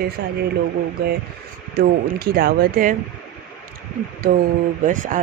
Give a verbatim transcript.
सारे लोग हो गए, तो उनकी दावत है। तो बस